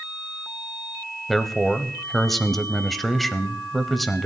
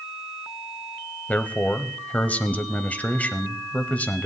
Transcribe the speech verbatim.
Therefore, Harrison's administration represented